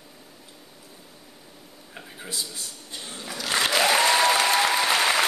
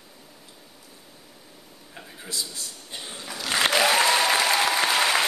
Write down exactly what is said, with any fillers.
Happy Christmas.